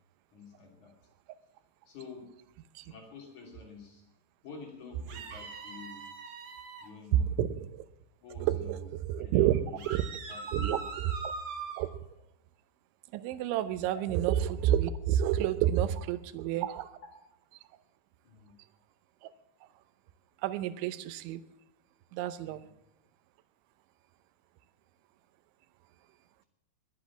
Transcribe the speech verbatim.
things like that. So Okay. my first question is, what did love look like to you growing up? What was your idea of love? Why did you love? I think love is having enough food to eat, clothes, enough clothes to wear, Mm, having a place to sleep. That's love.